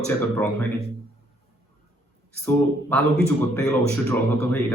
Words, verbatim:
চেতন ড্রল হয়নি। সো ভালো কিছু করতে গেলে অবশ্যই ড্রল হতে হয়।